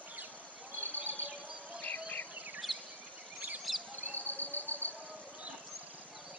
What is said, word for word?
(no speech)